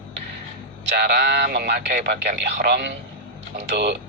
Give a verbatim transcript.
Cara memakai pakaian ihram untuk